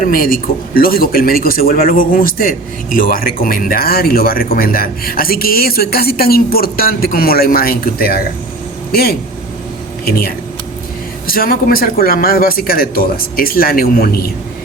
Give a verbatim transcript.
el médico, lógico que el médico se vuelva loco con usted y lo va a recomendar y lo va a recomendar. Así que eso es casi tan importante como la imagen que usted haga. Bien, genial. Entonces vamos a comenzar con la más básica de todas, es la neumonía.